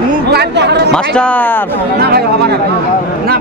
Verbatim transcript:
master